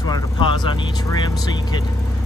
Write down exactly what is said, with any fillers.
Wanted to pause on each rim so you could